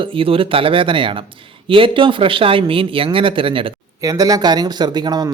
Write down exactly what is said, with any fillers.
ഇതൊരു തലവേദനയാണ്. ഏറ്റവും ഫ്രഷായ മീൻ എങ്ങനെ തിരഞ്ഞെടുക്കും, എന്തെല്ലാം കാര്യങ്ങൾ ശ്രദ്ധിക്കണമെന്ന്